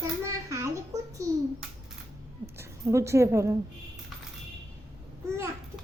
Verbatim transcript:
গুছিয়ে ফেলো।